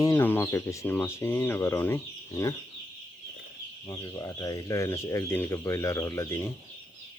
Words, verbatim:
मकै पिस्ने मसिनो गराउने हैन। मकैको आटा हिलो हेर्नुहोस् एक दिनको ब्रोइलरहरूलाई दिने।